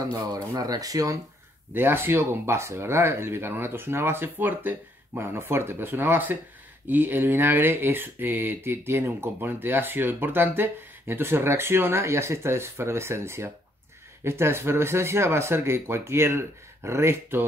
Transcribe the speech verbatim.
ahora una reacción de ácido con base, ¿verdad? El bicarbonato es una base fuerte, bueno, no fuerte, pero es una base, y el vinagre es, eh, tiene un componente de ácido importante, entonces reacciona y hace esta efervescencia. Esta efervescencia va a hacer que cualquier resto